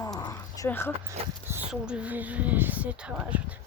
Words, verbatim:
Je vais soulever cet âge.